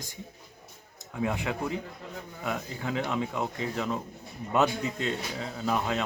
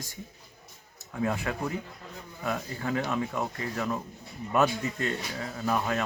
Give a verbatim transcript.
আমি আশা করি এখানে আমি কাউকে যেন বাদ দিতে না হয়।